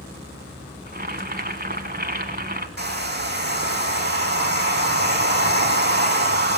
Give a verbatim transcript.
(no speech)